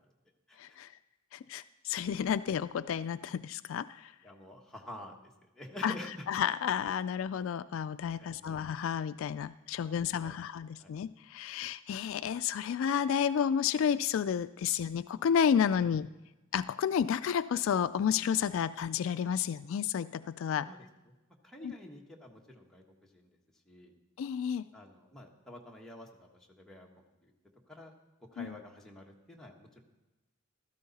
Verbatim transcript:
それで何てお答えになったんですか？いや、もう、ははんですよね。あ、あはああ、なるほど。あ、穏やはい。かさま、ははみたいな、将軍様、はそうですね、はい。はですね。ええ、それはだいぶ面白いエピソードですよね。国内なのにあ、国内だからこそ面白さが感じられますよね、そういったことは。そうですね。ま、海うん。外に行けばもちろん外国人ですし、ええええ。あの、ま、たまたま居合わせた場所でベアーコンっていう人とから、こう会話うん。が始まるっていうのはもちろん